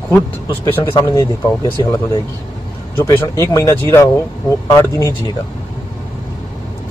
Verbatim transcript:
खुद उस पेशेंट के सामने नहीं देख पाओगे, ऐसी हालत हो जाएगी। जो पेशेंट एक महीना जी रहा हो वो आठ दिन ही जिएगा।